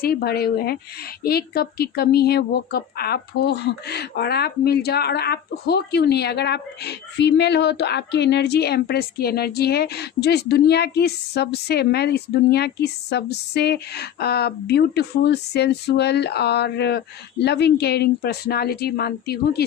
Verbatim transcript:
से भरे हुए हैं। एक कप की कमी है, वो कप आप हो और आप मिल जाओ। और आप हो क्यों नहीं, अगर आप फीमेल हो तो आपकी एनर्जी एम्प्रेस की एनर्जी है, जो इस दुनिया की सबसे मैं इस दुनिया की सबसे ब्यूटीफुल, सेंसुअल और लविंग केयरिंग पर्सनालिटी मानती हूँ कि